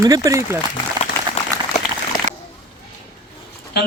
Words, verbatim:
மிகப்பெரிய கிளாஸ்.